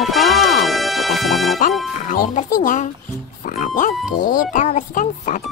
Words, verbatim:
Kita sudah menemukan air bersihnya. Saatnya kita membersihkan satu